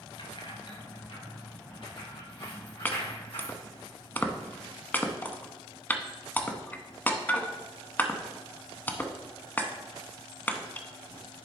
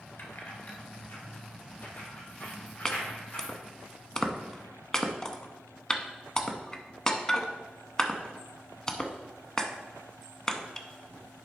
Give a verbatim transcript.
(no speech)